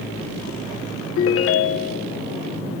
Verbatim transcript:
you.